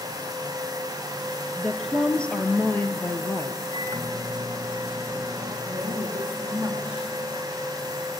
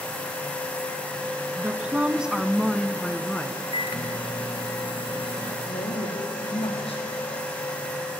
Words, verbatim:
The plums are mine by right.